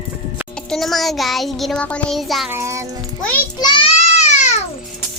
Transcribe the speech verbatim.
Ito na mga guys, ginawa ko na yung sa akin. Wait lang!